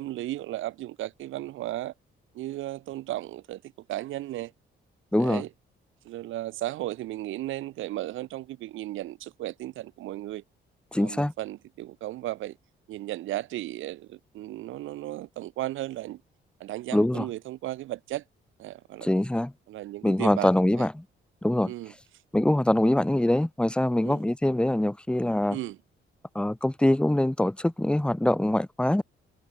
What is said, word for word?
tâm lý hoặc là áp dụng các cái văn hóa như, ơ, tôn trọng sở thích của cá nhân nè. Đúng rồi. Đấy, rồi là xã hội thì mình nghĩ nên cởi mở hơn trong cái việc nhìn nhận sức khỏe tinh thần của mọi người, và Chính một xác. phần thì tiểu của cống và phải nhìn nhận giá trị, ờ, ừm, nó nó nó tổng quan hơn là đánh giá một Đúng con rồi. người thông qua cái vật chất, à, hoặc là Chính xác. hoặc là những cái Mình tiền hoàn bạc toàn đồng ý à. bạn. Đúng rồi. Ừm. Mình cũng hoàn toàn đồng ý bạn những gì đấy. Ngoài ra mình góp Ừm. ý thêm đấy là nhiều khi là, Ừm. ờ, công ty cũng nên tổ chức những cái hoạt động ngoại khóa.